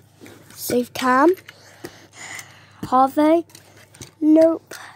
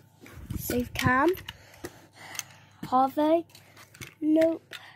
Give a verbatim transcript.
So Cam, Harvey, nope.